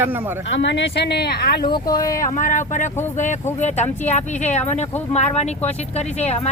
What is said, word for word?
અમને છે ને આ લોકોએ અમારા ઉપર ખૂબ ખૂબ ધમકી આપી છે, અમને ખૂબ મારવાની કોશિશ કરી છે.